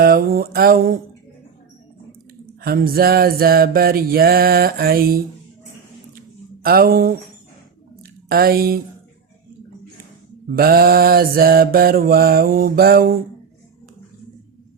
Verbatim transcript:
أو أو همزة زبر يا أي أو أي با زبر واو بو